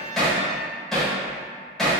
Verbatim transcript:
(no speech)